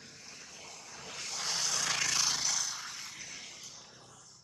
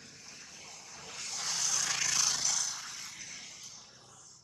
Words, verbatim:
(no speech)